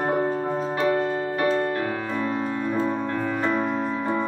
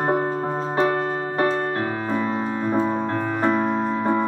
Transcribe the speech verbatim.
(no speech)